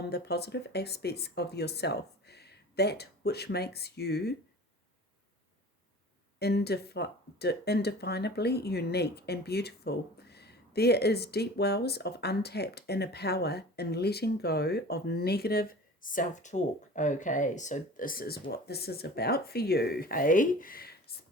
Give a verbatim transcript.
the positive aspects of yourself, that which makes you indefi- indefinably unique and beautiful. There is deep wells of untapped inner power in letting go of negative self-talk. Okay, so this is what this is about for you, hey?